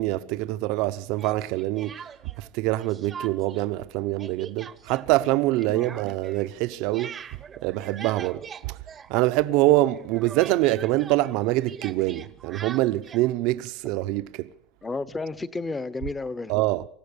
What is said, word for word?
افتكر تتراجع اساسا فعلا خلاني افتكر احمد مكي وان هو بيعمل افلام جامده جدا، حتى افلامه اللي هي ما نجحتش قوي بحبها برضه. انا بحبه هو، وبالذات لما يبقى كمان طالع مع ماجد الكدواني، يعني هما الاثنين ميكس رهيب كده. اه فعلا في كيمياء جميله قوي بينهم. اه